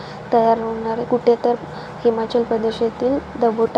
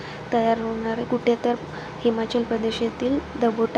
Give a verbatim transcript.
तयार होणार आहे. कुठे तर हिमाचल प्रदेश येथील दबोटा